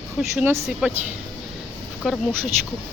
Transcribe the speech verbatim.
Хочу насипати в кормушечку.